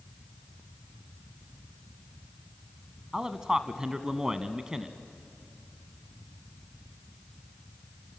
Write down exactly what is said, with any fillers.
I'll have a talk with Hendrik Lemoine and McKinnon.